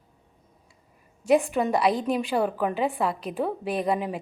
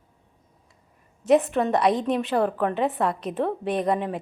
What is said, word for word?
just ಒಂದು ಐದು ನಿಮಿಷ ಹುರ್ಕೊಂಡ್ರೆ ಸಾಕಿದು, ಬೇಗನೆ ಮೆತ್ತ